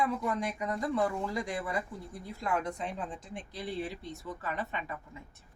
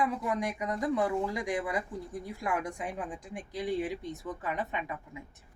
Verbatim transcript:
നമുക്ക് വന്നേക്കുന്നത് മെറൂണിൽ ഇതേപോലെ കുഞ്ഞു കുഞ്ഞു ഫ്ലവർ ഡിസൈൻ വന്നിട്ട് നെക്കിൽ ഈ ഒരു പീസ് വർക്കാണ് ഫ്രണ്ട് ഓപ്പൺ ആയിട്ട്.